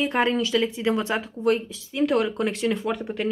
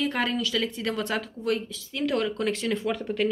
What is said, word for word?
Fiecare niște lecții de învățat cu voi, simte o conexiune foarte puternică